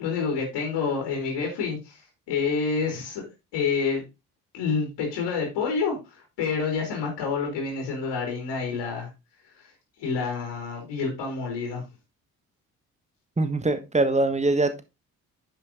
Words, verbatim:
lo único que tengo en mi refri es eh, l- pechuga de pollo, pero ya se me acabó lo que viene siendo la harina y la y la y el pan molido. Pe- Perdón, ya, ya